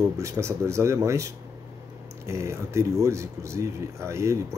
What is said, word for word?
sobre os pensadores alemães, é, anteriores inclusive a ele,